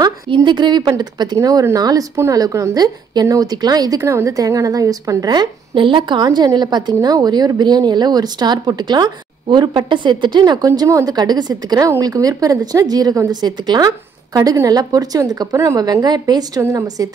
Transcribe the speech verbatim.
இந்த கிரேவி பண்றதுக்கு பாத்தீங்கன்னா ஒரு நாலு ஸ்பூன் அளவுக்கு வந்து எண்ணெய் ஊத்திக்கலாம். இதுக்கு நான் வந்து தேங்காய் எண்ணெய் தான் யூஸ் பண்றேன். நல்லா காஞ்ச எண்ணெயில பாத்தீங்கன்னா ஒரே ஒரு பிரியாணி இலை ஒரு ஸ்டார் போட்டுக்கலாம். ஒரு பட்டை சேர்த்துட்டு நான் கொஞ்சமா வந்து கடுகு சேர்த்துக்கிறேன். உங்களுக்கு விருப்பம் இருந்துச்சுன்னா ஜீரகம் வந்து சேர்த்துக்கலாம். கடுகு நல்லா பொரிச்சு வந்ததுக்கு அப்புறம் நம்ம வெங்காய பேஸ்ட் வந்து நம்ம சேர்த்து